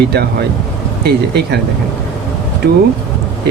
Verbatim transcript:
এটা হয় এই যে এইখানে দেখেন টু